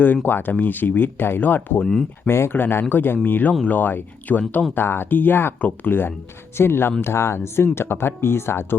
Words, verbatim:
เกินกว่าจะมีชีวิตใดรอดพ้นแม้กระนั้นก็ยังมีร่องรอยชวนต้องตาที่ยากกลบเกลื่อนเส้นลำธารซึ่งจักรพรรดิปีศาจโจ